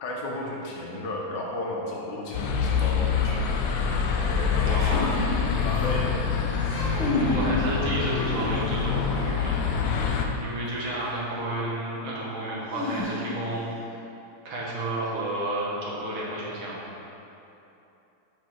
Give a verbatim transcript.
开车会很甜热，然后呢，走路其实是比较安全。对。我还是第一次做没有这种，因为就像韩国那种公园的话，它也是提供开车和走路两个选项。